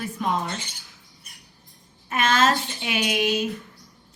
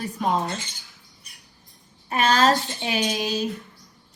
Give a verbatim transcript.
smaller as a